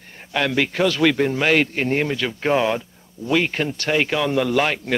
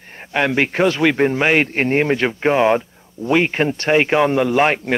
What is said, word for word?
And because we've been made in the image of God, we can take on the likeness